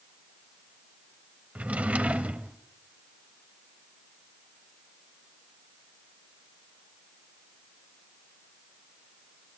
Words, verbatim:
(no speech)